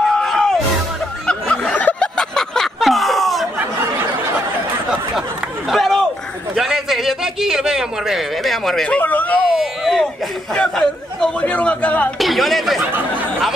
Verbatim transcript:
Pero yo le sé, tranquilo, ven amor, ven, ven amor, ven. Solo no. ¿Qué hacer? Nos volvieron a cagar. Yo le sé.